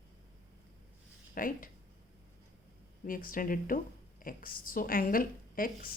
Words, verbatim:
right? We extend it to x. So angle x